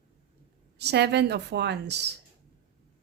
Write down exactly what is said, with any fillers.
Seven of Wands.